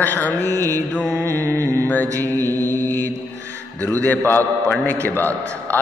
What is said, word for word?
हमीदुम मजीद। दुरूद पाक पढ़ने के बाद